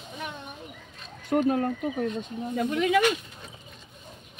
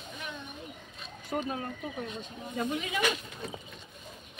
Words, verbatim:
Sud na lang to kayo basta na. Nabuli na.